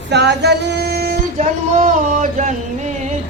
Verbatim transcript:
साजली जन्मो जन्मी